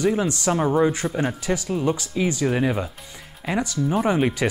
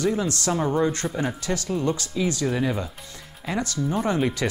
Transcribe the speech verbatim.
New Zealand's summer road trip in a Tesla looks easier than ever. And it's not only Tesla.